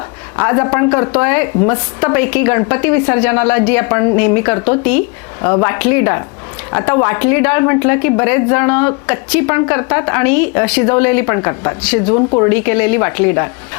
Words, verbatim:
आज आपण करतोय मस्तपैकी गणपती विसर्जनाला जी आपण नेहमी करतो ती वाटली डाळ. आता वाटली डाळ म्हटलं की बरेच जण कच्ची पण करतात आणि शिजवलेली पण करतात, शिजवून कोरडी केलेली वाटली डाळ.